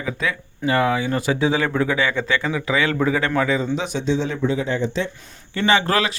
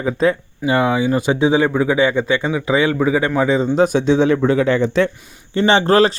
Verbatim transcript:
ಆಗುತ್ತೆ, ಇನ್ನು ಸದ್ಯದಲ್ಲೇ ಬಿಡುಗಡೆ ಆಗುತ್ತೆ. ಯಾಕಂದರೆ ಟ್ರಯಲ್ ಬಿಡುಗಡೆ ಮಾಡಿರೋದ್ರಿಂದ ಸದ್ಯದಲ್ಲೇ ಬಿಡುಗಡೆ ಆಗುತ್ತೆ. ಇನ್ನು ಗೃಹಲಕ್ಷ್ಮಿ